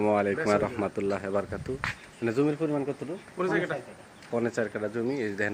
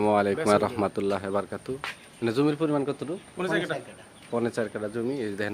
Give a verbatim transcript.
আসসালামু আলাইকুম রহমতুল্লাহ বারকাতু। মানে জমির পরিমাণ কতটুকু? পৌনে চার কাঠা জমি। এই দেখেন